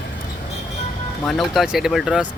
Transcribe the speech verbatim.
માનવતા charitable trust